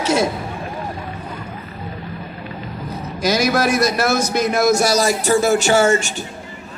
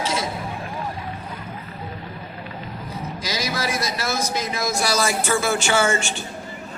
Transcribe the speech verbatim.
Anybody that knows me knows I like turbocharged